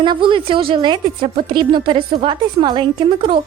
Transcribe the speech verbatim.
На вулиці ожеледиться, потрібно пересуватись маленькими кроками.